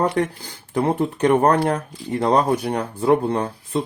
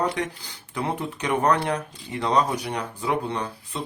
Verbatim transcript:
Тому тут керування і налагодження зроблено супер.